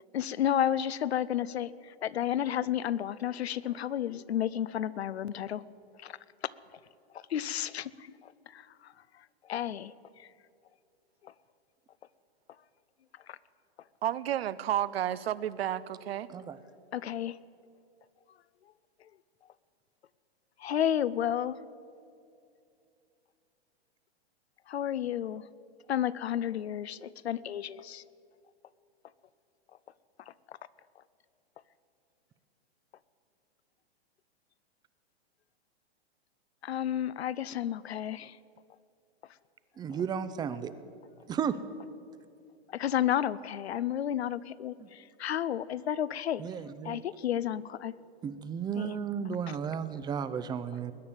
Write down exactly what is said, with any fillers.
S- No, I was just about gonna say that Diana has me unblocked now, so she can probably use making fun of my room title. Hey. I'm getting a call, guys. I'll be back, okay? Okay. Okay. Hey, Will. How are you? It's been like a hundred years. It's been ages. Um, I guess I'm okay. You don't sound it. Because I'm not okay. I'm really not okay. Like, how is that okay? Yeah, yeah. I think he is on. You're doing a lousy job of showing it.